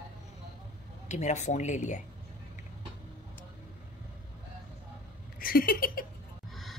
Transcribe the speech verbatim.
कि मेरा फ़ोन ले लिया है।